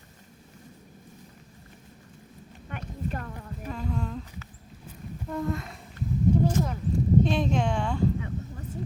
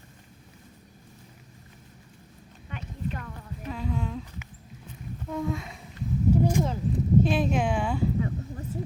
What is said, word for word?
Right, he's got all of it. Uh-huh. Uh, Give me him. Here you go.